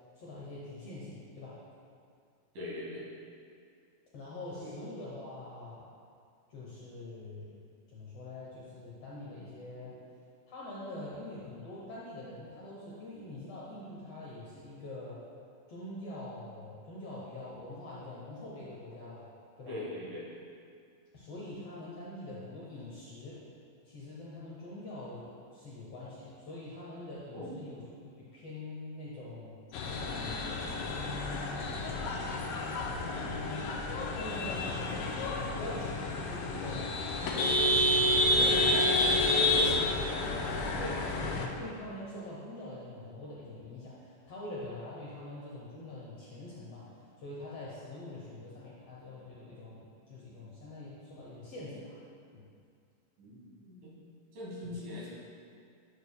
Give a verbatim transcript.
说到一些局限性，对吧？对对对。然后写文组的话，就是怎么说呢？就是当地的一些，他们的因为很多当地的人，他都是因为你知道，印度它也是一个宗教宗教比较文化比较浓厚的一个国家嘛，对吧？对对对。所以他们当地的很多饮食，其实跟他们宗教是有关系的，所以他们的饮食有偏那种。所以他在食物的选择上面，他都有一种，就是一种相当于受到一种限制吧。嗯，这样听起来